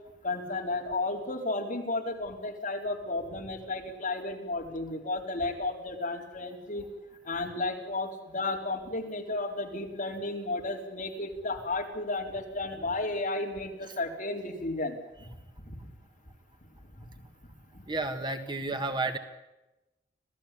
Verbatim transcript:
concern, and also solving for the complex type of problem is like a climate modeling, because the lack of the transparency and black box, the complex nature of the deep learning models make it the hard to the understand why A I made the certain decision. Yeah, like you you have identified